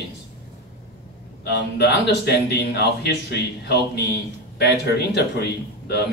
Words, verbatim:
Um, the understanding of history helped me better interpret the